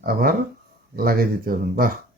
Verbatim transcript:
আবার লাগিয়ে দিতে পারবেন। বাহ,